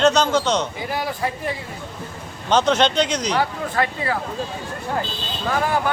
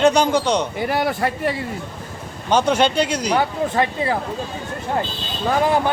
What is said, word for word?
এটার দাম কত? এটা হলো ষাট টাকা কেজি। মাত্র ষাট টাকা কেজি? মাত্র ষাট টাকা।